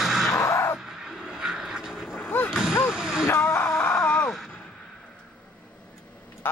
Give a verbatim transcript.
No!